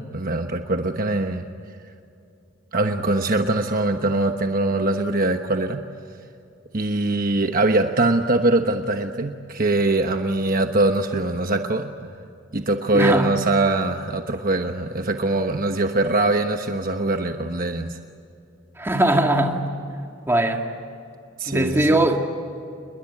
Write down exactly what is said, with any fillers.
Me recuerdo que en- había un concierto en este momento, no tengo la seguridad de cuál era. Y había tanta, pero tanta gente que a mí y a todos los primos nos sacó y tocó irnos a, a otro juego. Fue como nos dio fue rabia y nos fuimos a jugar League of Legends. Vaya. De Sí, sí, este sí. yo,